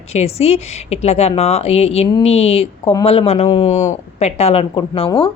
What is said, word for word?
చేసి ఇట్లాగా నా ఎన్ని కొమ్మలు మనం పెట్టాలనుకుంటున్నామో